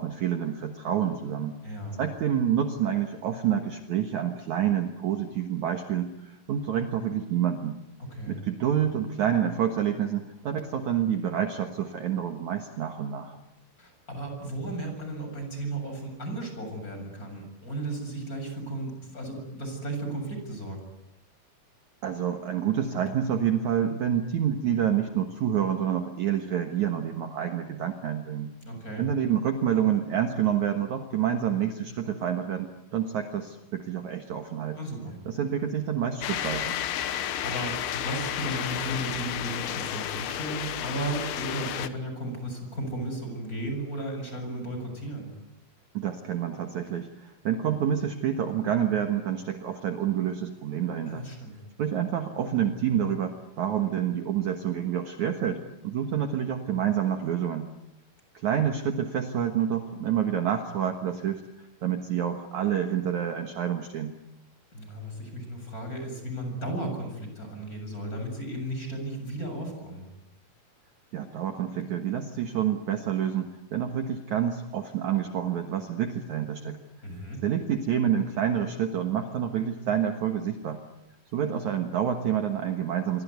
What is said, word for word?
und viele dem Vertrauen zusammen. Ja. Zeigt den Nutzen eigentlich offener Gespräche an kleinen, positiven Beispielen und drängt auch wirklich niemanden. Okay. Mit Geduld und kleinen Erfolgserlebnissen, da wächst auch dann die Bereitschaft zur Veränderung meist nach und nach. Aber woran merkt man denn, ob ein Thema offen angesprochen werden kann, ohne dass es sich gleich für, Konf also, dass es gleich für Konflikte sorgt? Also ein gutes Zeichen ist auf jeden Fall, wenn Teammitglieder nicht nur zuhören, sondern auch ehrlich reagieren und eben auch eigene Gedanken einbringen. Okay. Wenn dann eben Rückmeldungen ernst genommen werden und auch gemeinsam nächste Schritte vereinbart werden, dann zeigt das wirklich auch echte Offenheit. Ah, super. Das entwickelt sich dann meist schrittweise. Aber was ist denn aber kann man ja Kompromiss- Kompromisse umgehen oder Entscheidungen boykottieren? Das kennt man tatsächlich. Wenn Kompromisse später umgangen werden, dann steckt oft ein ungelöstes Problem Ja, dahinter. das stimmt. Sprich einfach offen im Team darüber, warum denn die Umsetzung irgendwie auch schwerfällt und sucht dann natürlich auch gemeinsam nach Lösungen. Kleine Schritte festzuhalten und auch immer wieder nachzuhaken, das hilft, damit sie auch alle hinter der Entscheidung stehen. Ja, was ich mich nur frage, ist, wie man Dauerkonflikte angehen soll, damit sie eben nicht ständig wieder aufkommen. Ja, Dauerkonflikte, die lassen sich schon besser lösen, wenn auch wirklich ganz offen angesprochen wird, was wirklich dahinter steckt. Mhm. Zerlegt die Themen in kleinere Schritte und macht dann auch wirklich kleine Erfolge sichtbar. So wird aus einem Dauerthema dann ein gemeinsames